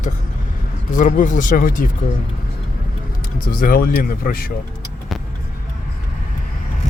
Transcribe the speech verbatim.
зробив лише готівкою. Це взагалі не про що.